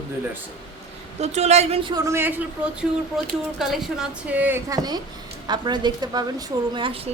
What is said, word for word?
চলে আসছে। তো চলে আসবেন শোরুমে, আসলে প্রচুর প্রচুর কালেকশন আছে এখানে, আপনারা দেখতে পাবেন শোরুমে আসলে।